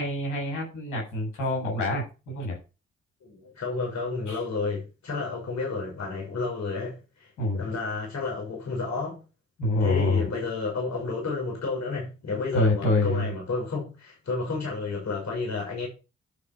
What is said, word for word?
hay hay hát nhạc cho bóng đá à? Đúng không nhỉ? Không không không, lâu rồi, chắc là ông không biết rồi, bài này cũng lâu rồi đấy. Ồ. Đâm ra chắc là ông cũng không rõ. Thế thì Ồ. bây giờ ông ông đố tôi một câu nữa này. Nếu bây giờ Tôi mà câu tôi này mà tôi không tôi mà không trả lời được là coi như là anh em